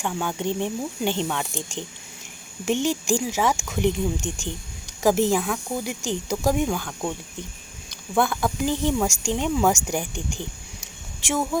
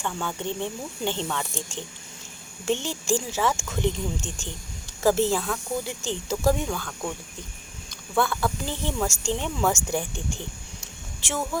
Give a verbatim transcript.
सामग्री में मुंह नहीं मारती थी। बिल्ली दिन रात खुली घूमती थी, कभी यहाँ कूदती तो कभी वहाँ कूदती। वह अपनी ही मस्ती में मस्त रहती थी। चूहों